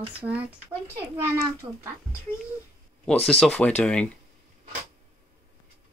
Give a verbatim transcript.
Password. Won't it run out of battery? What's the software doing?